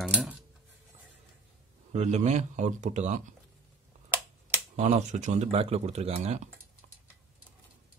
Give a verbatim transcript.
ரெண்டுமே அவுட்புட்டு தான். On off சுவிட்ச் வந்து பேக்கில் கொடுத்துருக்காங்க.